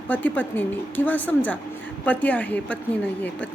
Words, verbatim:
पती पत्नींनी, किंवा समजा पती आहे पत्नी नाही आहे, पत्नी